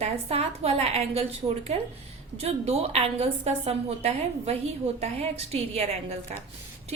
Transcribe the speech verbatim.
सकता है। साथ वाला एंगल छोड़कर जो दो एंगल्स का सम होता है वही होता है एक्सटीरियर एंगल का।